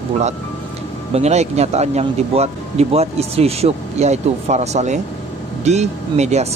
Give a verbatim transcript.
bulat mengenai kenyataan yang dibuat dibuat istri Syuk yaitu Farah Saleh di media